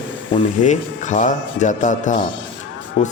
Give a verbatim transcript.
उन्हें खा जाता था।